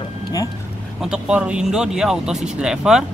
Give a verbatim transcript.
Ya. Untuk power window dia auto six driver.